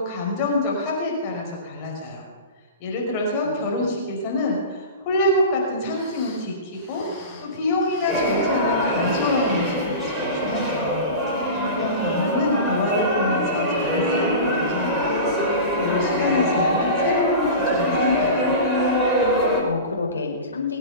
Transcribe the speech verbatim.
감정적 합의에 따라서 달라져요. 예를 들어서 결혼식에서는 홀레복 같은 상징은 지키고 또 비용이나 절차는 간소한 모습을 추구하죠. 이런 변화는 대화를 통해서 자연스럽게 조정돼요. 그리고 시간이 지나면 새로운 기준이 생겨요. 어 그러게. 상징